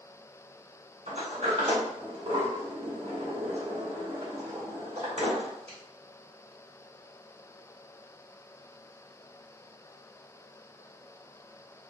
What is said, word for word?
(no speech)